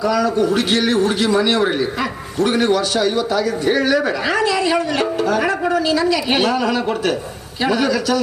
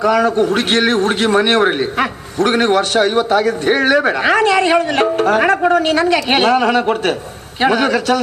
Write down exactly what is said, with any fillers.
ಕಾರಣಕ್ಕೂ ಹುಡುಗಿಯಲ್ಲಿ ಹುಡುಗಿ ಮನೆಯವರಲ್ಲಿ ಹುಡುಗನಿಗೆ ವರ್ಷ ಐವತ್ತಾಗಿದ್ದು ಹೇಳಲೇಬೇಡ. ನಾನು ಯಾರು ಹೇಳುದಿಲ್ಲ. ಹಣ ಕೊಡು, ನೀ ನನ್ಗೆ ನಾನು ಹಣ ಕೊಡ್ತೆ. ಮದುವೆ ಖರ್ಚು